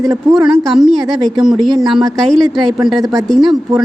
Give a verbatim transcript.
இதில் பூரணம் கம்மியாக தான் வைக்க முடியும். நம்ம கையில் ட்ரை பண்ணுறது பார்த்திங்கன்னா பூரணம்